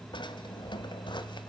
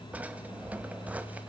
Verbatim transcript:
(no speech)